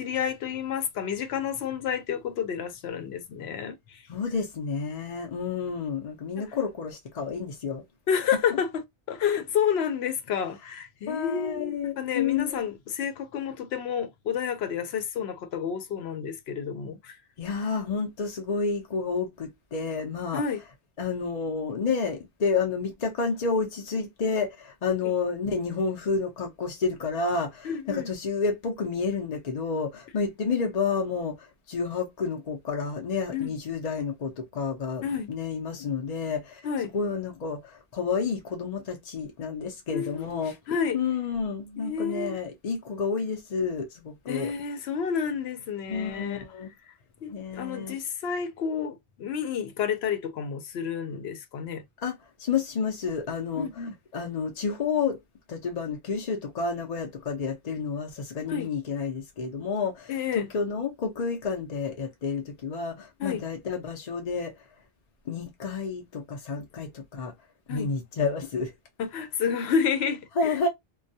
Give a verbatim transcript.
り合いといいますか、身近な存在ということでいらっしゃるんですね。そうですね。うん。なんかみんなコロコロして可愛いんですよ。そうなんですか。えはー、なんかい。ね、皆さん性格もとても穏やかで優しそうな方が多そうなんですけれども。いやー、ほんとすごい子が多くって、まはい。あ、あのね、で、あの、見た感じは落ち着いて、あのね、日本風の格好してるから、なんか年上っぽく見えるんだけど、まあ、言ってみれば、もう、じゅうはち区の子からね、うん、にじゅう代の子とかがはい。ね、いますので、はい。すごいなんか、可愛い子供たちなんですけれども、うはい。ん、えなんかー、ね、いい子が多いです、すごく。えー、そうなんですうね。ん、で、あの、実ね際こう、見に行かれたりとかもするんですかね。あ、しますします。あの、うんうん。あの、地方、例えばあの九州とか名古屋とかでやってるのはさすがにはい。見に行けないですけれども、ええ、東京の国技館でやっている時は、まあはい。大体場所でにかいとかさんかいとかはい。見に行っちゃいます。あ、すごい。